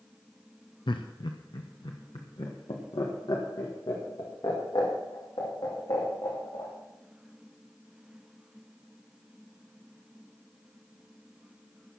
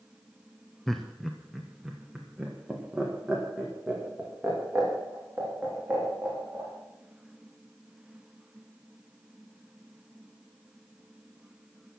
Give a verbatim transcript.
(no speech)